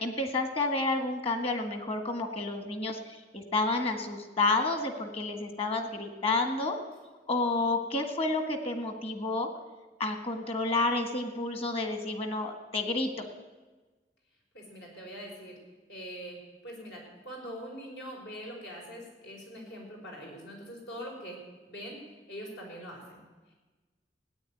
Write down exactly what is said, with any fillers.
¿Empezaste a ver algún cambio, a lo mejor como que los niños estaban asustados de porque les estabas gritando? ¿O qué fue lo que te motivó a controlar ese impulso de decir: "Bueno, te grito"? Pues mira, te voy a decir, eh, pues mira, cuando un niño ve lo que haces, es un ejemplo para ellos, ¿no? Entonces, todo lo que ven, ellos también lo hacen.